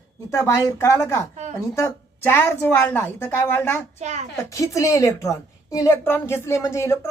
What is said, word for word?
इथं बाहेर, कळालं का? आणि इथं चार्ज वाढला, इथं काय वाढला? तर खिचले इलेक्ट्रॉन, इलेक्ट्रॉन खेचले म्हणजे इलेक्ट्रॉन